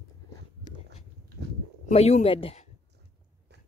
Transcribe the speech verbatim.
Mayumed.